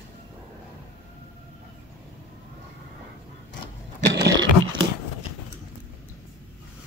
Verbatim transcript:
(no speech)